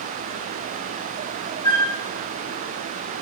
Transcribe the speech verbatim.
(no speech)